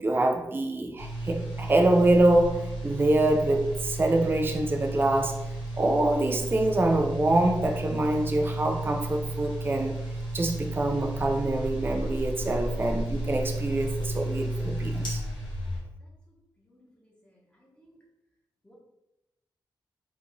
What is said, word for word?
You have the he- hello, hello layered with celebrations in a glass. All these things are a warmth that reminds you how comfort food can just become a culinary memory itself, and you can experience this only in Philippines. That's so beautifully said. I think